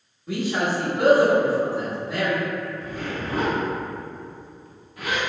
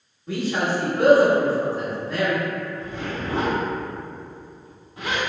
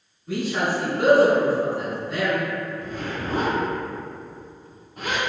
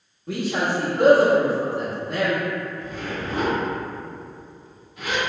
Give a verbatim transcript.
We shall see both of your fathers very